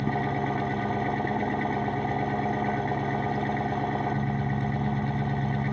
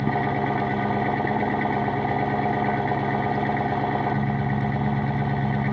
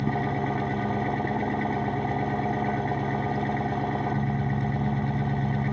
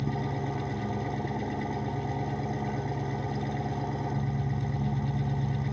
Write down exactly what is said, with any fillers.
(no speech)